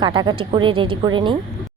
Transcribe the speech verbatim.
কাটাকাটি করে রেডি করে নিই।